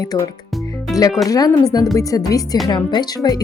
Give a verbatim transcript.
торт. Для коржа нам знадобиться двісті грам печива